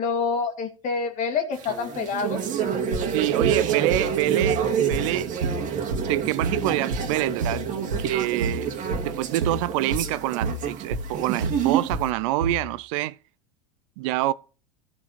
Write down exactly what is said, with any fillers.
Lo, este, Vele, que está tan pegado. Sí, oye, Vele, Vele, Vele, ¿de qué particularidad Vele, verdad? Que después de toda esa polémica con la, con la esposa, con la novia, no sé, ya